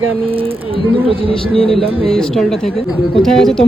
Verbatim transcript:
আমি দুটো জিনিস নিয়ে নিলাম এই স্টলটা থেকে। কোথায় আছে